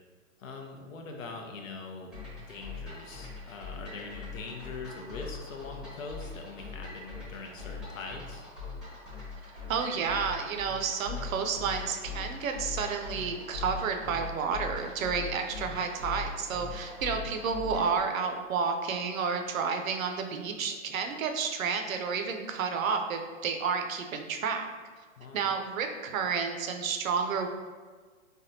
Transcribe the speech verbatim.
Um, what about, you know, dangers? Uh, are there any dangers or risks along the coast that only happen during certain tides? Oh, yeah. You know, some coastlines can get suddenly covered by water during extra high tides. So, you know, people who are out walking or driving on the beach can get stranded or even cut off if they aren't keeping track. Wow. Now, rip currents and stronger